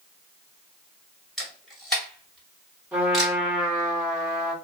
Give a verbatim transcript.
(no speech)